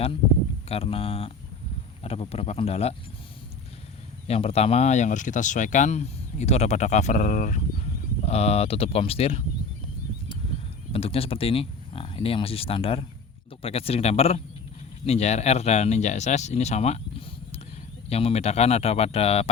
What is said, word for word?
karena ada beberapa kendala. Yang pertama yang harus kita sesuaikan itu ada pada cover uh, tutup komstir. Bentuknya seperti ini. Nah, ini yang masih standar. Untuk bracket steering damper Ninja R R dan Ninja S S ini sama. Yang membedakan ada pada